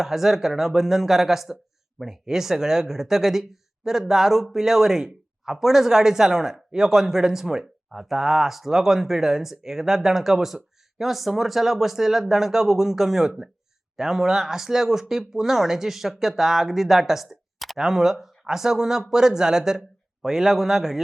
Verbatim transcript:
हजर करणं बंधनकारक असतं. पण हे सगळं घडतं कधी? तर दारू पिल्यावरही आपणच गाडी चालवणार या कॉन्फिडन्समुळे. आता हा असला कॉन्फिडन्स एकदा दणका बसो किंवा समोरच्याला बसलेला दणका बघून कमी होत नाही. त्यामुळं असल्या गोष्टी पुन्हा होण्याची शक्यता अगदी दाट असते. त्यामुळं असा गुन्हा परत झाला तर पहिला गुन्हा घडला